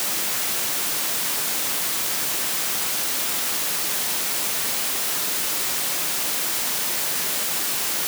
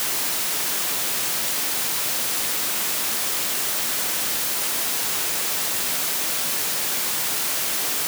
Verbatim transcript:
(no speech)